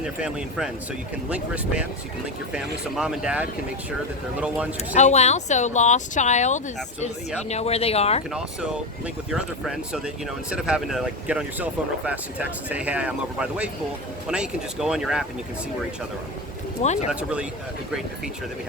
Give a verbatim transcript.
their family and friends. So you can link wristbands, you can link your family, so mom and dad can make sure that their little ones are safe. Oh wow, so lost child is, Absolutely, is yep. you know where they are. You can also link with your other friends so that, you know, instead of having to like get on your cell phone real fast and text and say, hey, I'm over by the wave pool, well now you can just go on your app and you can see where each other are. Wonderful. So that's a really uh, a great feature that we have.